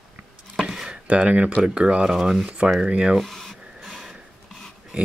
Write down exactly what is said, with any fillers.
That I'm going to put a grot on, firing out.